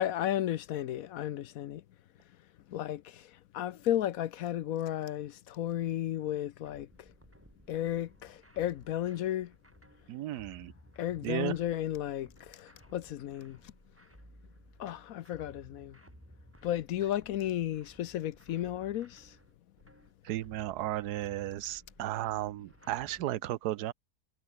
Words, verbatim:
I, I understand it. I understand it. Like, I feel like I categorize Tory with like Eric Eric Bellinger. Mm. Eric yeah. Bellinger and like what's his name? Oh, I forgot his name. But do you like any specific female artists? Female artists. Um, I actually like Coco Jones.